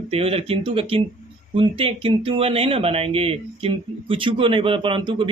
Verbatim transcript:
तो इधर किंतु का किन कुंते किंतु नहीं ना बनाएंगे, किन कुछ को नहीं परंतु को